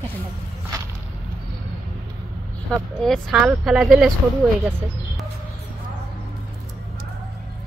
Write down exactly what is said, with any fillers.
সব এ ছাল ফেলা দিলে সরু হয়ে গেছে।